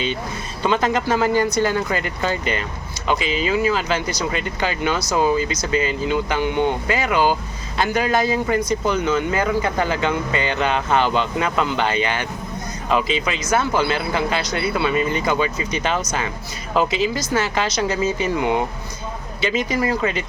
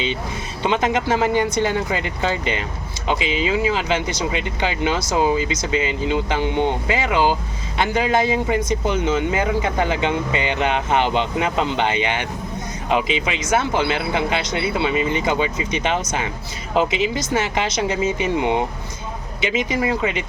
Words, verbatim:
Tumatanggap naman yan sila ng credit card eh. Okay, yun yung advantage ng credit card, no? So, ibig sabihin, inutang mo. Pero, underlying principle nun, meron ka talagang pera hawak na pambayad. Okay, for example, meron kang cash na dito, mamimili ka worth fifty thousand. Okay, imbes na cash ang gamitin mo, gamitin mo yung credit